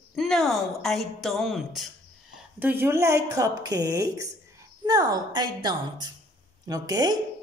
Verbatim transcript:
No, I don't. Do you like cupcakes? No, I don't. Okay?